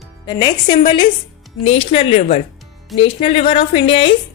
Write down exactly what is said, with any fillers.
The next symbol is national river. National river of India is